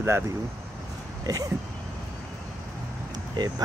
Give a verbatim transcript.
Love you. Eh, eh,